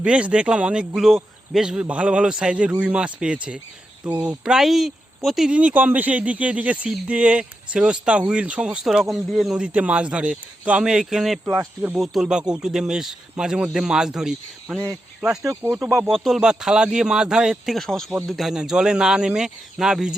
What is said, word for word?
বেশ দেখলাম অনেকগুলো বেশ ভালো ভালো সাইজের রুই মাছ পেয়েছে। তো প্রায় প্রতিদিনই কম বেশি এদিকে এদিকে ছিপ দিয়ে সেরস্তা হুইল সমস্ত রকম দিয়ে নদীতে মাছ ধরে। তো আমি এখানে প্লাস্টিকের বোতল বা কৌটো দিয়ে বেশ মাঝে মধ্যে মাছ ধরি। মানে প্লাস্টিকের কৌটো বা বোতল বা থালা দিয়ে মাছ ধরা এর থেকে সহজ পদ্ধতি হয় না, জলে না নেমে না ভিজে